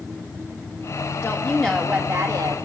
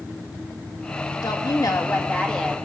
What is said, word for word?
Don't you know what that is?